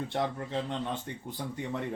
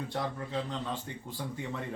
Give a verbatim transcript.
ચાર પ્રકારના નાસ્તિક કુસંગથી અમારી